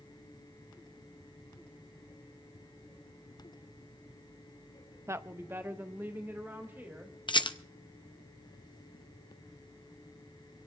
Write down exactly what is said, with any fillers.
That will be better than leaving it around here.